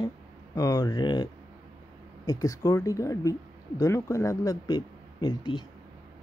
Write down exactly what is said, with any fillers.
और एक security guard भी, दोनों को अलग अलग पे मिलती है।